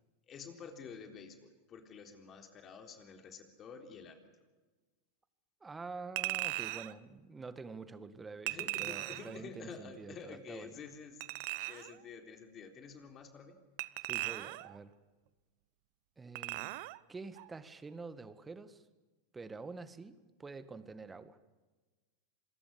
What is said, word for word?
Es un partido de béisbol porque los enmascarados son el receptor y el árbitro. Ah, ok, bueno, no tengo mucha cultura de béisbol, pero está bien, tiene sentido, está, está Ok, bueno. sí, sí, sí, tiene sentido, tiene sentido. ¿Tienes uno más para mí? Sí, sí, a ver. Eh, ¿Qué está lleno de agujeros, pero aún así puede contener agua?